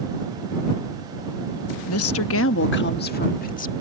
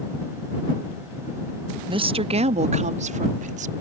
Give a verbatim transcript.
Mister Gamble comes from Pittsburgh.